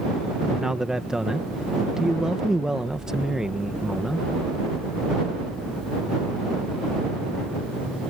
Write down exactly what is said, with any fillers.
Now that I've done it, do you love me well enough to marry me, Mona?